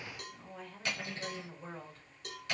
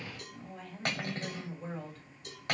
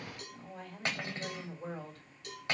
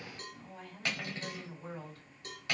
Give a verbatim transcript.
Oh, I haven't anybody in the world.